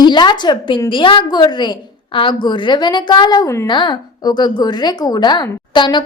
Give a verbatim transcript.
ఇలా చెప్పింది ఆ గొర్రె. ఆ గొర్రె వెనకాల ఉన్న ఒక గొర్రె కూడా తన